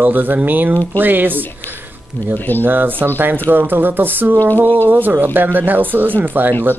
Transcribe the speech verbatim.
The world is a mean place. You can uh, sometimes go into little sewer holes or abandoned houses and find little